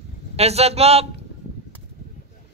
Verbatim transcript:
इज्जत माप